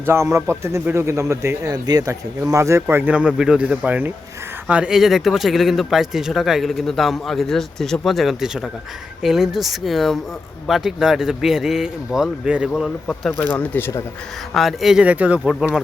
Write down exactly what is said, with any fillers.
যা আমরা প্রত্যেকদিন ভিডিও কিন্তু আমরা দিয়ে থাকি, কিন্তু মাঝে কয়েকদিন আমরা ভিডিও দিতে পারিনি। আর এই যে দেখতে পাচ্ছি এগুলো কিন্তু প্রাইস তিনশো টাকা, এগুলো কিন্তু দাম আগে দিল তিনশো পঞ্চাশ, এখন তিনশো টাকা। এগুলো কিন্তু বাটিক না, এটা যে বিহারি বল, বিহারি বল হলো প্রত্যেক প্রাইস অনলি তিনশো টাকা। আর এই যে দেখতে পাচ্ছি ফুটবল মার